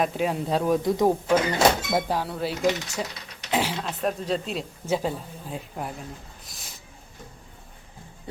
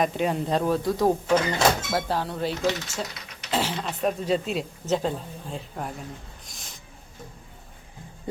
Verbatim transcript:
રાત્રે અંધારું હતું તો ઉપરનું બતાવવાનું રહી ગયું છે. આસ્તા તું જતી રહે જા પહેલાં. હાય વાઘને